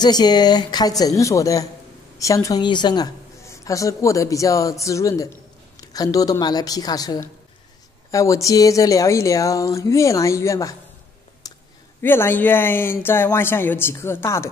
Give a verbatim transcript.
这些开诊所的乡村医生啊，他是过得比较滋润的，很多都买了皮卡车。哎，我接着聊一聊越南医院吧。越南医院在万象有几个大的，